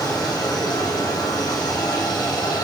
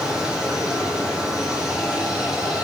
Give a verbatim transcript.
(no speech)